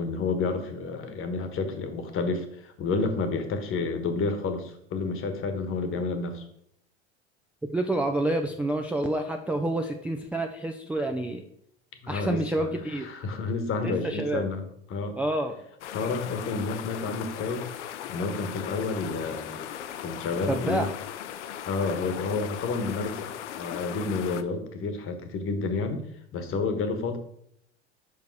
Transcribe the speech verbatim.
إن هو بيعرف يعملها بشكل مختلف، وبيقول لك ما بيحتاجش دوبلير خالص، كل المشاهد فعلا هو اللي بيعملها بنفسه. كتلته العضلية بسم الله ما شاء الله، حتى وهو ستين سنة تحسه يعني اه أحسن من لسه شباب كتير. لسه عنده لسه عشرين شباب. سنة. اه اه تعرف اصلا الناس سمعت عنه ازاي؟ ان هو كان في الاول آه، كان شغال في سباح. اه هو هو طبعا بيمارس آه، رياضات كتير، حاجات كتير جدا يعني، بس هو جاله فترة